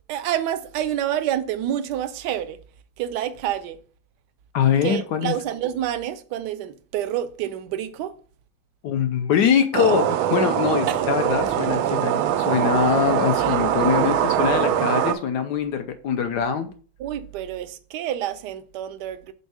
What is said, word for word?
Eh, Además, hay una variante mucho más chévere, que es la de calle, A ver, que ¿cuál la es? usan los manes cuando dicen, perro, tiene un brico. ¡Un brico! Bueno, no, es la verdad, suena, suena, suena así, probablemente suena de la calle, suena muy underg- underground. Uy, pero es que el acento underground.